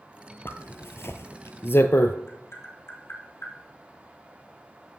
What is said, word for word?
Zipper.